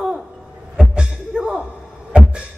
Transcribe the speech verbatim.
No. No.